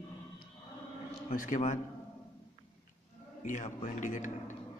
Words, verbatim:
और इसके बाद ये आपको इंडिकेट कर